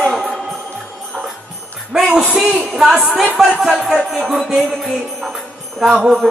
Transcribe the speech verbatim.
मैं उसी रास्ते पर चल करके गुरुदेव के राहों में